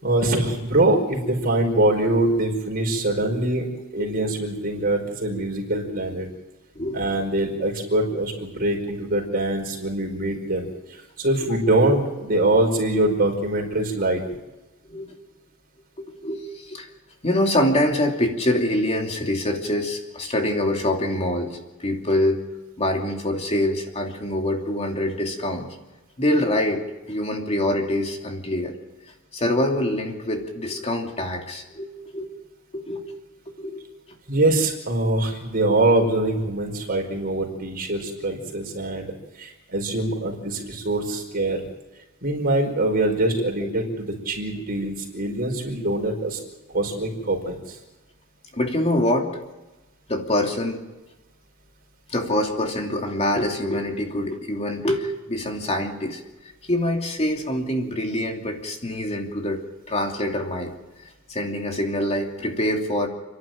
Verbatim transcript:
Uh, so, bro, if they find Bollywood, they finish suddenly. Aliens will think Earth is a musical planet, and they'll expect us to break into the dance when we meet them. So, if we don't, they all say your documentary is light. You know, sometimes I picture aliens researchers studying our shopping malls, people bargaining for sales, arguing over two hundred discounts. They'll write human priorities unclear, survival linked with discount tax. Yes, uh, they are observing humans fighting over t-shirts prices and assume Earth is resource scare. Meanwhile, uh, we are just addicted to the cheap deals. Aliens will loan at us cosmic coupons. But you know what? The person, the first person to embarrass humanity could even be some scientist. He might say something brilliant but sneeze into the translator mic, sending a signal like prepare for